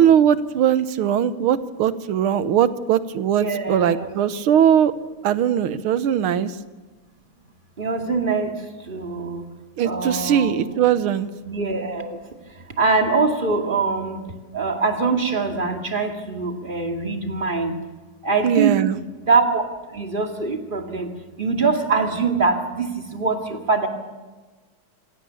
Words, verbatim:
know what went wrong, what got wrong, what got what, but like it Yeah. was so, I don't know, it wasn't nice. It wasn't nice to It, to see, it um wasn't. yes, and also um uh, assumptions and trying to uh, read mind. I Yeah, think that one is also a problem. You just assume that this is what your father